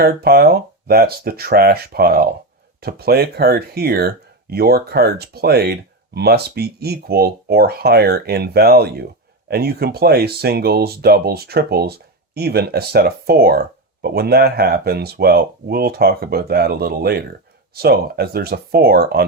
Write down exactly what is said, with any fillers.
card pile, that's the trash pile. To play a card here, your cards played must be equal or higher in value. And you can play singles, doubles, triples, even a set of four. But when that happens, well, we'll talk about that a little later. So, as there's a four on